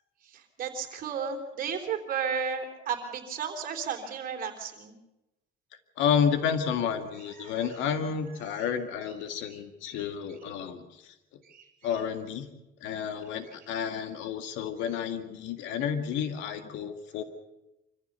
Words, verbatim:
That's cool. Do you prefer upbeat songs or something relaxing? Um, depends on my mood. When I'm tired, I listen to um R and B. And when and also when I need energy, I go for